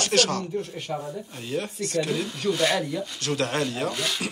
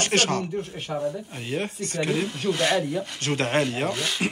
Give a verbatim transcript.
اشهار ما نديروش اشهار هذاك. اييه سي كريم جوده عاليه جوده عاليه